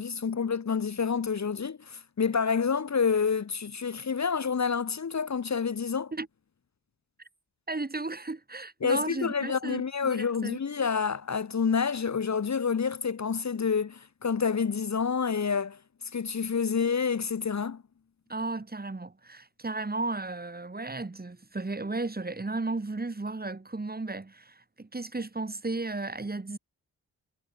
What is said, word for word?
sont complètement différentes aujourd'hui. Mais par exemple, euh, tu, tu écrivais un journal intime, toi, quand tu avais dix ans? Pas du tout. Et est-ce Non, que tu j'ai aurais pas bien ce aimé réflexe. aujourd'hui, à, à ton âge, aujourd'hui, relire tes pensées de quand tu avais dix ans et euh, ce que tu faisais, et cetera. Oh, carrément. Carrément, euh, ouais, de vrai, ouais, j'aurais énormément voulu voir euh, comment, ben, qu'est-ce que je pensais euh, il y a dix